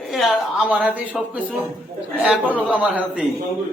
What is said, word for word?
আমার হাতেই সবকিছু, এখনো আমার হাতেই।